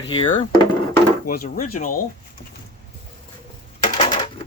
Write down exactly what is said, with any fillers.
here was original